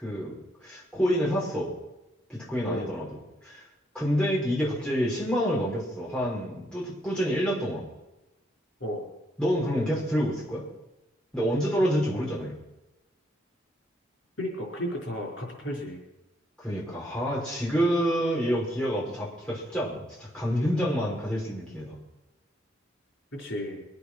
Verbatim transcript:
그 코인을 샀어. 비트코인 아니더라도. 근데 이게 갑자기 십만 원을 넘겼어. 한 뚜, 꾸준히 일 년 동안. 어. 넌 그러면 계속 들고 있을 거야? 근데 언제 떨어질지 모르잖아. 이거. 그니까 그니까 다 갖다 팔지. 그러니까 아 지금 이런 기회가 또 잡기가 쉽지 않아. 진짜 강심장만 가질 수 있는 기회다. 그치.